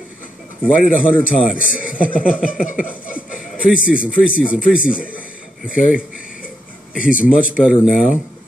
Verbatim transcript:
Write it a hundred times. Preseason, preseason, preseason. Okay? He's much better now.